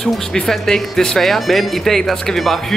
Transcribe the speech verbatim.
hus. Vi fandt det ikke, desværre. Men i dag, der skal vi bare hygge